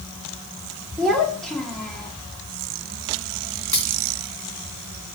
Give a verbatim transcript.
Your turn.